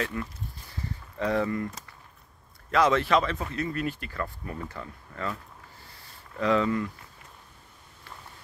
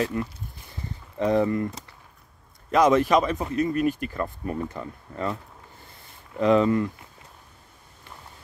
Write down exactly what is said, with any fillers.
Ähm, ja, aber ich habe einfach irgendwie nicht die Kraft momentan. Ja. Ähm,